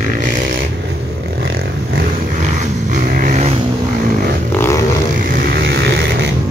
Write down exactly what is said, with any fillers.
(no speech)